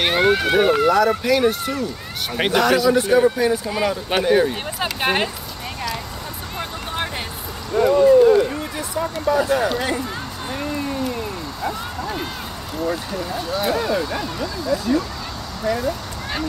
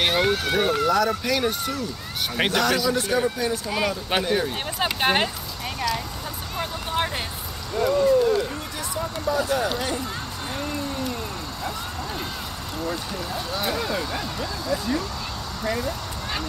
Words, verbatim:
There's a lot of painters too. A lot of undiscovered painters coming out of the area. Hey, what's up, guys? Hey, guys. Come support local artists. Whoa, you were just talking about that. Mm, that's tight. That's good. That's really good. That's you? You painted it?